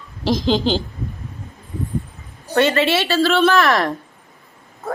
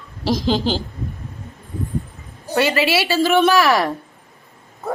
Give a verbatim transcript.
போய் ரெடி ஆகிட்டு வந்துருவோமா?